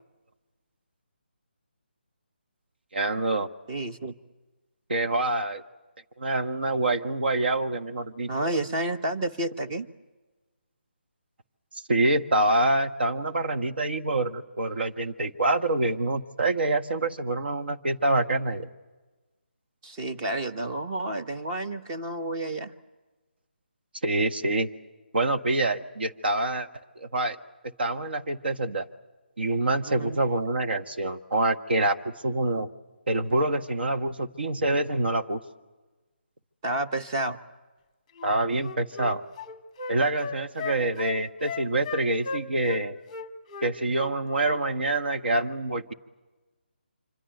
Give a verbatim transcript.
Ya ando. Sí, sí. Que va, tengo una, una guay, un guayabo que mejor dicho. No, y esa vaina estaban de fiesta, ¿qué? Sí, estaba, estaba en una parrandita ahí por, por el ochenta y cuatro que no sabes que allá siempre se forma una fiesta bacana allá. Sí, claro, yo tengo, joder, tengo años que no voy allá. Sí, sí. Bueno, pilla, yo estaba, joder, estábamos en la fiesta de Sardá y un man se puso Ujú. a poner una canción, o que la puso como, te lo juro que si no la puso quince veces, no la puso. Estaba pesado. Estaba bien pesado. Es la canción esa que de, de este Silvestre que dice que, que si yo me muero mañana, quedarme un bollito.